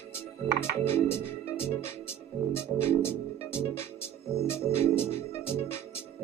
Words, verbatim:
(no speech)